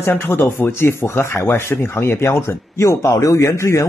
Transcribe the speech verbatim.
将臭豆腐既符合海外食品行业标准，又保留原汁原